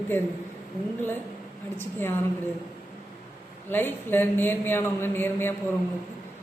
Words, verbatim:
தெரியுது, உங்களை அடிச்சுக்க யாரும் கிடையாது. லைஃப்பில் நேர்மையானவங்க நேர்மையாக போகிறவங்களுக்கு